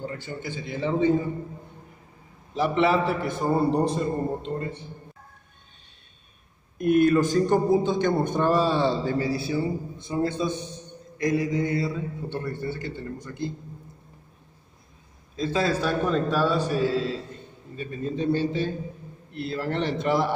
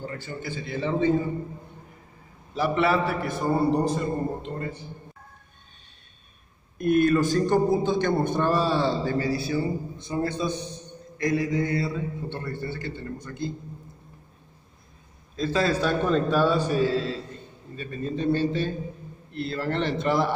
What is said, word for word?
corrección que sería el Arduino, la planta que son dos servomotores y los cinco puntos que mostraba de medición son estas L D R fotorresistencias que tenemos aquí. Estas están conectadas eh, independientemente y van a la entrada